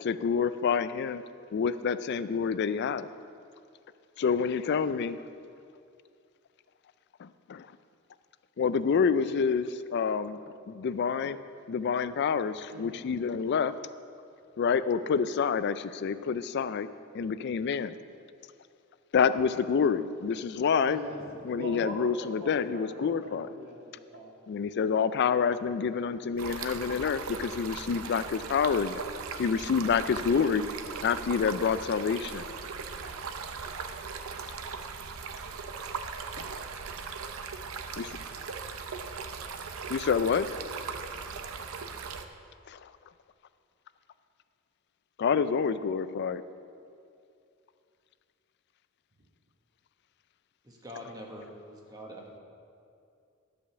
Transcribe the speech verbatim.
to glorify him with that same glory that he has. So when you're telling me, well, the glory was his um, divine divine powers, which he then left, right, or put aside, I should say, put aside and became man. That was the glory. This is why when he had rose from the dead, he was glorified. And then he says, all power has been given unto me in heaven and earth, because he received back his power. He received back his glory after he had brought salvation. You said what? God is always glorified. Is God never, is God ever